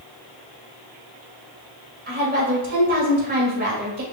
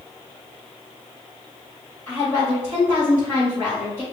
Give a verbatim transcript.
I had rather ten thousand times rather get